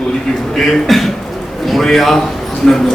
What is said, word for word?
ஒதுக்கிவிட்டு முறையா அந்தந்த